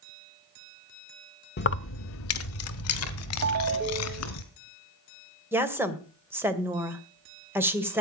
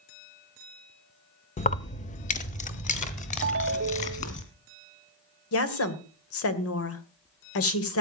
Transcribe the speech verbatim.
"Yes'm," said Nora, as she sat